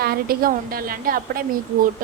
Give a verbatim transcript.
క్లారిటీగా ఉండాలంటే అప్పుడే మీకు